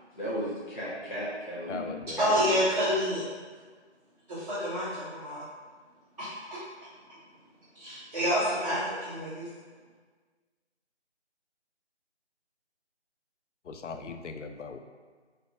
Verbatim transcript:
That was Cat Cat Cat. Oh yeah, cause the fuck am I talking about? They got some African niggas. What song you thinking about?